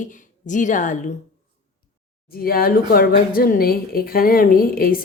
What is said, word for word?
জিরা আলু জিরা আলু করবার জন্যে এখানে আমি এই